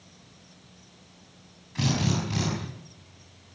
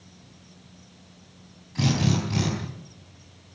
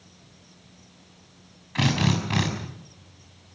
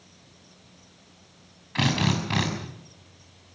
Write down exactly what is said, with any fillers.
(no speech)